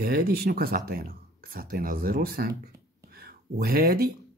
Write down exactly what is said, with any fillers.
هادي شنو كتعطينا؟ كتعطينا صفر فاصلة خمسة وهادي